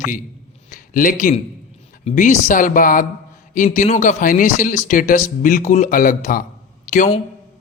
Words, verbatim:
थी। लेकिन बीस साल बाद इन तीनों का फाइनेंशियल स्टेटस बिल्कुल अलग था। क्यों?